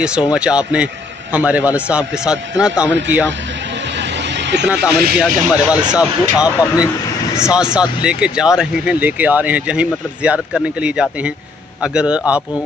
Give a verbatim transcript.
So much आपने हमारे वालिद साहब के साथ इतना तावन किया इतना तावन किया कि हमारे वालिद साहब को आप अपने साथ साथ लेके जा रहे हैं, लेके आ रहे हैं। जहीं मतलब ज़ियारत करने के लिए जाते हैं, अगर आप